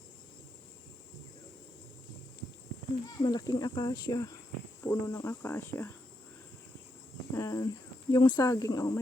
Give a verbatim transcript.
Malaking akasya. Puno ng akasya. And yung saging, oh,